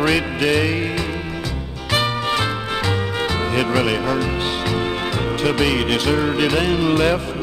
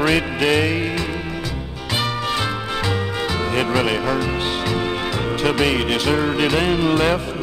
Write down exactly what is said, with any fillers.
every day. It really hurts to be deserted and left